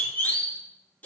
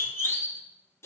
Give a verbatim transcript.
(no speech)